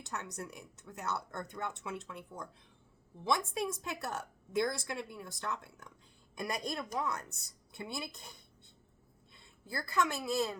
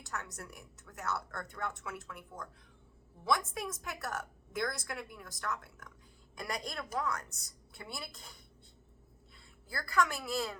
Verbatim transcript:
times in, in without or throughout twenty twenty-four. Once things pick up, there is going to be no stopping them. And that Eight of Wands, communicate. You're coming in